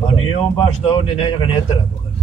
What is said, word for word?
Pa nije on baš da on je njega ne treba.